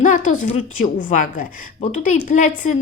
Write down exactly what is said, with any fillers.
Na to zwróćcie uwagę, bo tutaj plecy